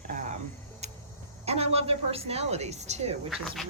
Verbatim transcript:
Um, and I love their personalities too, which is